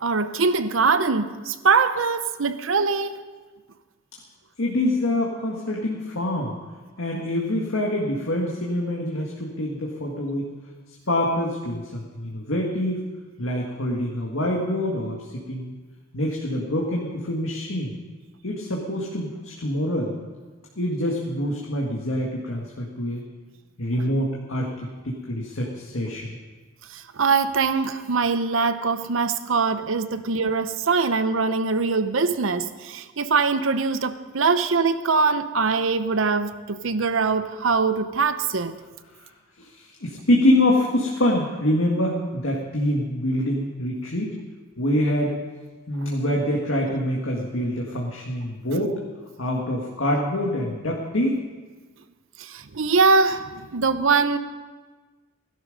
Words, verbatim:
Or kindergarten sparkles literally. It is a consulting firm, and every Friday, different senior manager has to take the photo with Sparkles doing something innovative, like holding a whiteboard or sitting next to the broken coffee machine. It's supposed to boost morale. It just boosts my desire to transfer to a remote architect research session. I think my lack of mascot is the clearest sign I'm running a real business. If I introduced a plush unicorn, I would have to figure out how to tax it. Speaking of who's fun, remember that team building retreat we had mm, where they tried to make us build a functioning boat out of cardboard and duct tape? Yeah, the one